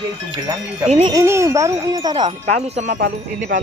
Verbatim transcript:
Itu gelang ini. Ini ini baru punya tak ada? Palu sama palu, ini palu.